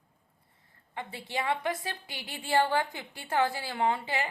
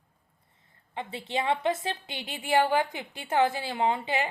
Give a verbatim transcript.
अब देखिए यहाँ पर सिर्फ टीडी दिया हुआ है, फिफ्टी थाउजेंड अमाउंट है